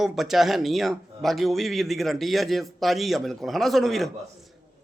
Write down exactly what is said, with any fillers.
ਬੱਚਾ ਹੈ ਨਹੀਂ ਆ, ਬਾਕੀ ਉਹ ਵੀ ਵੀਰ ਦੀ ਗਰੰਟੀ ਆ ਜੇ ਤਾਜੀ ਆ ਬਿਲਕੁਲ, ਹਨਾ ਸੋਨੂੰ ਵੀਰ।